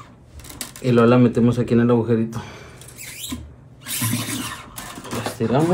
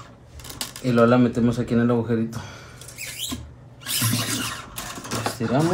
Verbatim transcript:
Y luego la metemos aquí en el agujerito. Estiramos.